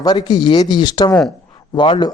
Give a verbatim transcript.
ఎవరికి ఏది ఇష్టమో వాళ్ళు